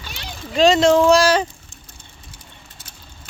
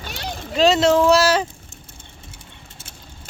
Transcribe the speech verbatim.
Go, Noah.